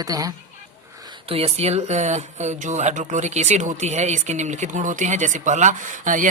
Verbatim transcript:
कहते हैं। तो एच सी एल जो हाइड्रोक्लोरिक एसिड होती है इसके निम्नलिखित गुण होते हैं। जैसे पहला, यह